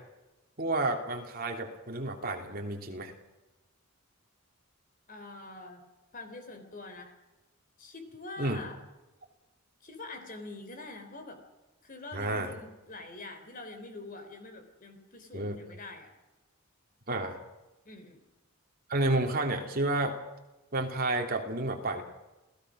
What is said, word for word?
พวกแวมไพร์กับมนุษย์หมาป่าเนี่ยมันมีจริงไหมเอ่อความคิดส่วนตัวนะคิดว่าอืมคิดว่าอาจจะมีก็ได้นะเพราะแบบคือรอบอ่านี้มันหลายอย่างที่เรายังไม่รู้อ่ะยังไม่แบบยังพิสูจน์ยังไม่อืมได้อ่ะอ่าอืมอืมอันในมุมข้าเนี่ยคิดว่าแวมไพร์กับมนุษย์หมาป่าเนี่ย